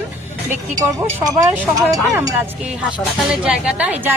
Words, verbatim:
বিক্রি করব। সবার সহায়তায় আমরা আজকে এই হাসপাতালের জায়গাটা